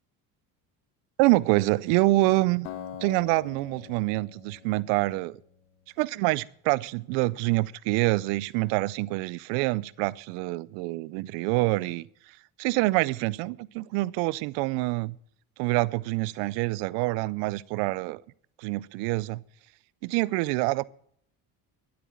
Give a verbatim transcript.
Olha uma coisa, eu, hum, tenho andado numa ultimamente de experimentar, eh, experimentar mais pratos da cozinha portuguesa e experimentar assim coisas diferentes, pratos de- de- do interior e sim, cenas mais diferentes. Não não estou assim tão, eh, tão virado para cozinhas estrangeiras agora, ando mais a explorar a cozinha portuguesa. E tinha curiosidade,